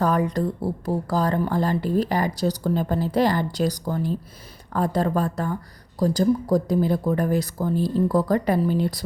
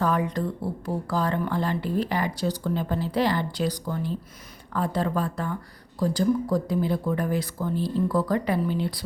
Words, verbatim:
salt, ఉప్పు, కారం అలాంటివి యాడ్ చేసుకునే పని అయితే యాడ్ చేసుకొని ఆ తర్వాత కొంచెం కొత్తిమీర కూడా వేసుకొని ఇంకొక టెన్ మినిట్స్